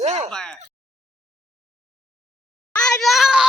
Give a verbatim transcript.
Hello.